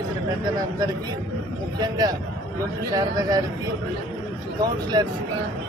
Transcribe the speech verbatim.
పెద్దలందరికీ ముఖ్యంగా యోగి శారద గారికి, కౌన్సిలర్స్కి